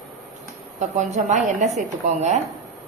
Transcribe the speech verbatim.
இப்போ கொஞ்சமாக எண்ணெய் சேர்த்துக்கோங்க.